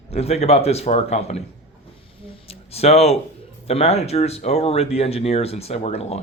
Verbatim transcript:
And think about this for our company. So the managers overrid the engineers and said, we're going to launch.